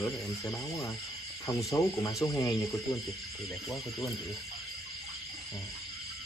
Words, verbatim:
Bữa này em sẽ báo thông số của mã số hai nha cô chú anh chị. Thì đẹp quá cô chú anh chị. À.